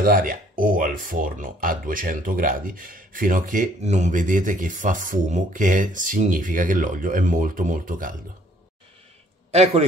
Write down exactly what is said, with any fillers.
d'aria o al forno a duecento gradi fino a che non vedete che fa fumo, che significa che l'olio è molto molto caldo. Eccoli